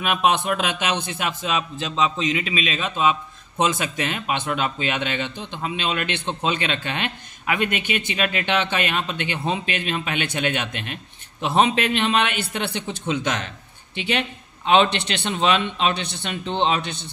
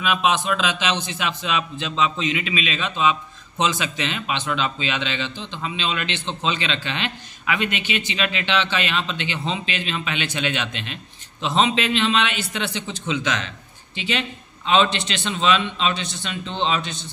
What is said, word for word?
अपना पासवर्ड रहता है उस हिसाब से आप जब आपको यूनिट मिलेगा तो आप खोल सकते हैं, पासवर्ड आपको याद रहेगा तो तो हमने ऑलरेडी इसको खोल के रखा है। अभी देखिए चिलर डेटा का यहाँ पर देखिए होम पेज में हम पहले चले जाते हैं तो होम पेज में हमारा इस तरह से कुछ खुलता है, ठीक है। Out station one, out station to, out station